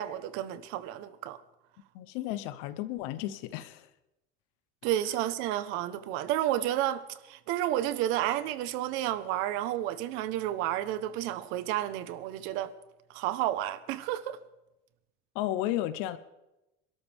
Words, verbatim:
我都根本跳不了那么高。现在小孩都不玩这些。对，像现在好像都不玩，但是我觉得，但是我就觉得，哎，那个时候那样玩儿，然后我经常就是玩的都不想回家的那种，我就觉得好好玩儿。哦，我有这样